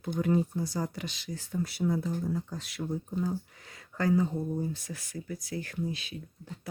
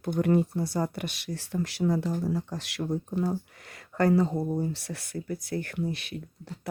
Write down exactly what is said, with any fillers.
Поверніть назад рашистам, що надали наказ, що виконали. Хай на голову їм все сипеться, їх нищить буде.